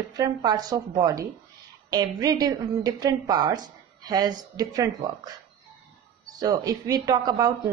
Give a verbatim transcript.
different parts of body. Every di- different parts has different work. So if we talk about